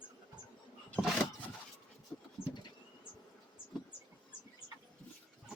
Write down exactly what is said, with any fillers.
(no speech)